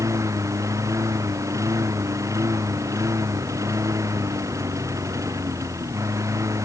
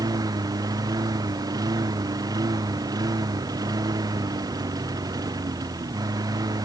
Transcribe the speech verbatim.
(no speech)